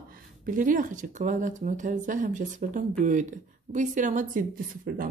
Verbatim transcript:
Bilirik axı ki, kvadrat mötərizə həmişə sıfırdan böyükdür. Bu istəyir, amma ciddi sıfırdan